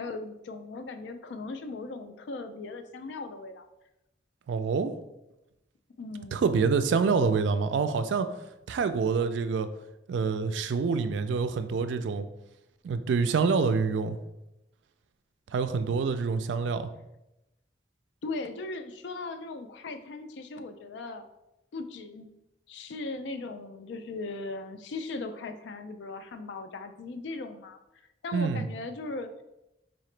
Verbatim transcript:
还有一种我感觉可能是某种特别的香料的味道。哦，特嗯，别的香料的味道吗？哦，好像泰国的这个呃食物里面就有很多这种呃对于香料的运用，它有很多的这种香料。对，就是说到这种快餐，其实我觉得不只是那种就是西式的快餐，就比如说汉堡、炸鸡这种嘛。但我感嗯觉就是